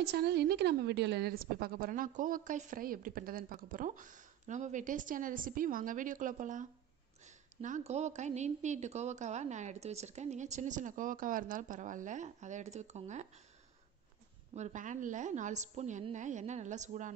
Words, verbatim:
Channel இன்னைக்கு நம்ம வீடியோல என்ன ரெசிபி பார்க்க போறோம்னா கோவக்காய் ஃப்ரை எப்படி பண்றதுன்னு பார்க்க போறோம். ரொம்பவே டேஸ்டியான ரெசிபி. வாங்க வீடியோக்குள்ள போலாம். நான் கோவக்காய் நீட் நீட் கோவக்காவா நான் எடுத்து வச்சிருக்கேன். நீங்க சின்ன சின்ன கோவக்காவா இருந்தாலும் பரவாயில்லை, அதை எடுத்துக்கோங்க. ஒரு பேன்ல நாலு ஸ்பூன் எண்ணெய் எண்ணெய் நல்லா சூடான